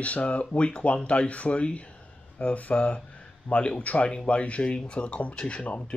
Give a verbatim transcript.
It's uh, week one, day three of uh, my little training regime for the competition that I'm